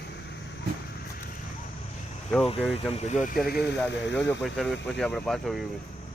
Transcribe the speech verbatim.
જો કેવી ચમકે, જો અત્યારે કેવી લાગે છે, જોજો પછી સર્વિસ પછી આપણે પાછો